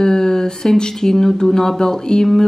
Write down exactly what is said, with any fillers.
sem destino do Nobel e me